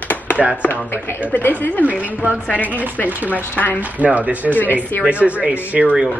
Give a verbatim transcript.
That sounds like okay, a good but time. This is a moving vlog, so I don't need to spend too much time. No, this is a, a this is review. a cereal